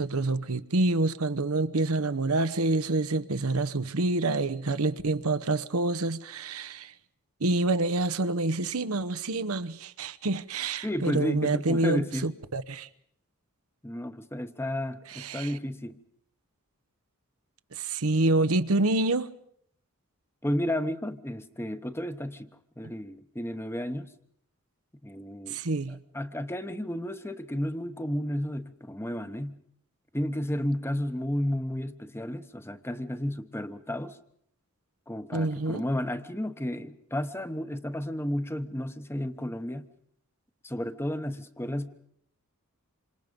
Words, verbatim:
otros objetivos. Cuando uno empieza a enamorarse, eso es empezar a sufrir, a dedicarle tiempo a otras cosas. Y bueno, ella solo me dice, sí, mami, sí, mami. Sí, pues Pero sí, ¿qué me te ha puedo tenido decir? súper. No, pues está, está, está difícil. Sí, oye, ¿y tu niño? Pues mira, mi hijo, este, pues todavía está chico, él tiene nueve años. Eh, Sí, a- Acá en México no es, fíjate que no es muy común eso de que promuevan, ¿eh? Tienen que ser casos muy, muy, muy especiales, o sea, casi, casi superdotados, como para que ujú, promuevan. Aquí lo que pasa, mu- está pasando mucho, no sé si hay en Colombia, sobre todo en las escuelas